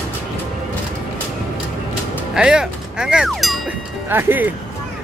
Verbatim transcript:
Ayo, angkat. Ayo.